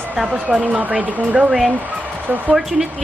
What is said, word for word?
Tapos kung ano yung mga pwede kong gawin. So, fortunately,